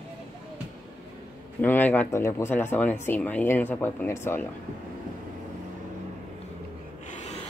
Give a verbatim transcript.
No, al gato le puse la sábana encima y él no se puede poner solo.